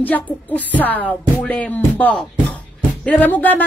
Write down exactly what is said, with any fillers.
nja kukusa bulembo. Bila mugamba